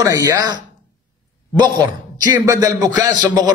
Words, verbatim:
boqor jiin badal bukaaso boqor